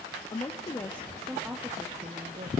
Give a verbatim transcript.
Amongst the rest, some officers came on board.